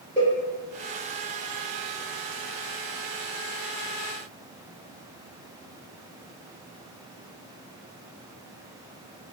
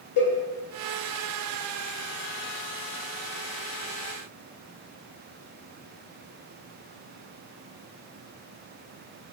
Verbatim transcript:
(no speech)